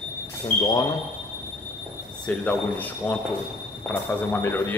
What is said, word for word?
com o dono, se ele dá algum desconto para fazer uma melhoria